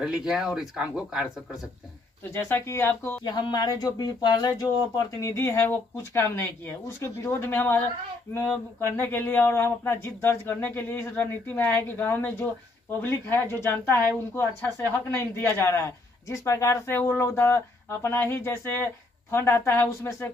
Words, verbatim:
लिखे हैं और इस काम को कार्य कर सकते हैं। तो जैसा कि आपको कि हमारे जो पहले जो प्रतिनिधि है वो कुछ काम नहीं किए, उसके विरोध में हमारे करने के लिए और हम अपना जिद दर्ज करने के लिए इस रणनीति में आया है कि गांव में जो पब्लिक है, जो जनता है, उनको अच्छा से हक नहीं दिया जा रहा है। जिस प्रकार से वो लोग अपना ही जैसे फंड आता है उसमें से